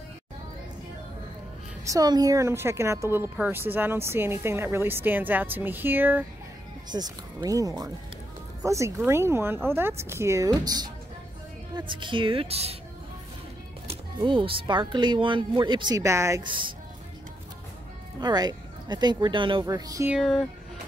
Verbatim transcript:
So I'm here and I'm checking out the little purses. I don't see anything that really stands out to me here. What's this green one? Fuzzy green one. Oh, that's cute. That's cute. Ooh, sparkly one. More Ipsy bags. All right. I think we're done over here.